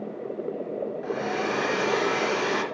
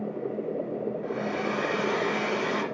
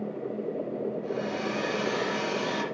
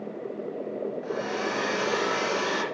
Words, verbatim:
(no speech)